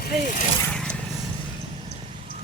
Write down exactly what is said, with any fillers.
Hey.